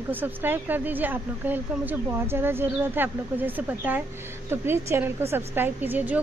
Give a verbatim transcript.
को सब्सक्राइब कर दीजिए। आप लोग का हेल्प का मुझे बहुत ज़्यादा ज़रूरत है, आप लोग को जैसे पता है, तो प्लीज़ चैनल को सब्सक्राइब कीजिए। जो